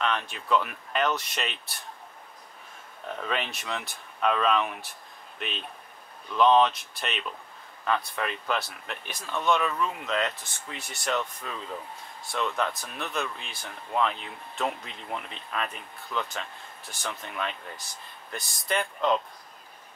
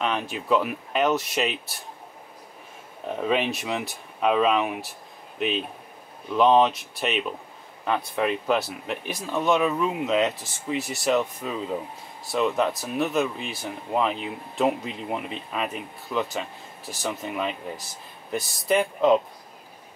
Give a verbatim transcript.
and you've got an L-shaped uh, arrangement around the large table. That's very pleasant. There isn't a lot of room there to squeeze yourself through though, so that's another reason why you don't really want to be adding clutter to something like this. The step up